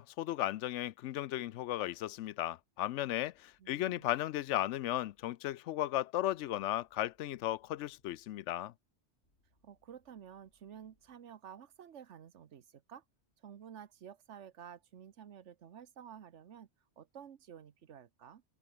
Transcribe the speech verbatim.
소득 안정에 긍정적인 효과가 있었습니다. 반면에 의견이 반영되지 않으면 정책 효과가 떨어지거나 갈등이 더 커질 수도 있습니다. 어, 그렇다면 주민 참여가 확산될 가능성도 있을까? 정부나 지역사회가 주민 참여를 더 활성화하려면 어떤 지원이 필요할까?